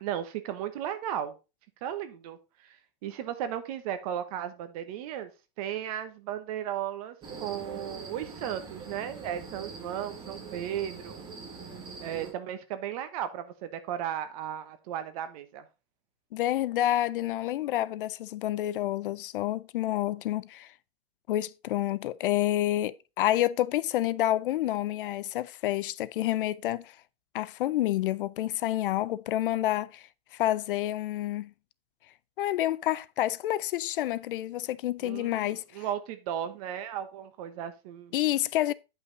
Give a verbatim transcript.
Não, fica muito legal, fica lindo. E se você não quiser colocar as bandeirinhas, tem as bandeirolas com os santos, né? É São João, São Pedro. É, também fica bem legal para você decorar a toalha da mesa. Verdade, não lembrava dessas bandeirolas. Ótimo, ótimo. Pois pronto. É, aí eu tô pensando em dar algum nome a essa festa que remeta à família. Eu vou pensar em algo para mandar fazer um. Não é bem um cartaz. Como é que se chama, Cris? Você que entende Um, mais. um outdoor, né? Alguma coisa assim. Isso que a gente